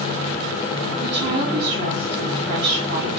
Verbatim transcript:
The child was dressed in fresh white